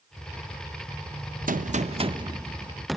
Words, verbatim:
(no speech)